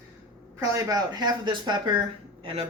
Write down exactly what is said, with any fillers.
Probably about half of this pepper and